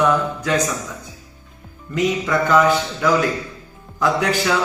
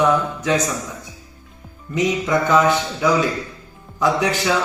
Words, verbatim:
जय संताजी. मी प्रकाश डवले, अध्यक्ष